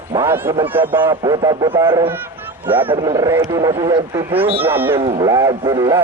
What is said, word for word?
masih mencoba putar-putar, dapat meneredi masih yang tujuh, namun lagi